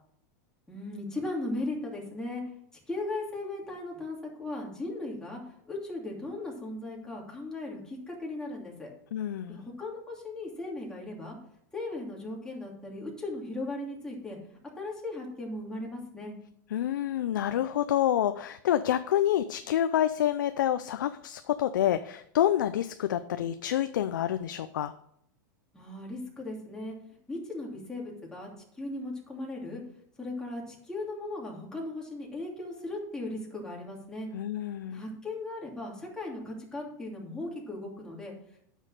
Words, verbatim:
うん、一番のメリットですね。地球外生命体の探索は人類が宇宙でどんな存在か考えるきっかけになるんです。でうん。他の星に生命がいれば、生命の条件だったり宇宙の広がりについて新しい発見も生まれますね。うーん、なるほど。では逆に地球外生命体を探すことで、どんなリスクだったり注意点があるんでしょうか？あーリスクですね。未知の微生物が地球に持ち込まれる、それから地球のものが他の星に影響するっていうリスクがありますうーね。ん。発見があれば社会の価値観っていうのも大きく動くので、